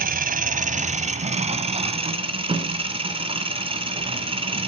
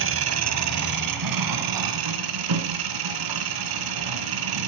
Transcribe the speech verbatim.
(no speech)